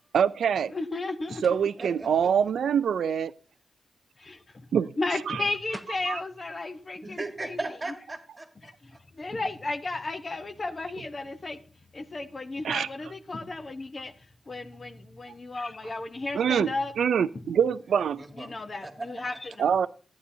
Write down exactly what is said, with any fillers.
Okay, so we can all remember it. My pigtails are like freaking crazy. They're like, I got, I got every time I hear that, it's like, it's like when you have, what do they call that? When you get, when, when, when you, oh my God, when your hair stand mm, up, mm, goosebumps. You know that. You have to know. Uh,